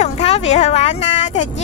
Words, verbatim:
同 Coffee 去玩啦，睇